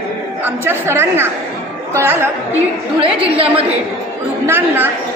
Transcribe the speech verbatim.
आमच्या सरांना कळालं की धुळे जिल्ह्यामध्ये रुग्णांना